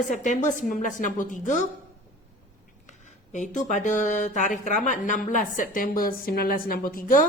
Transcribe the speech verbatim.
September seribu sembilan ratus enam puluh tiga, iaitu pada tarikh keramat enam belas September seribu sembilan ratus enam puluh tiga,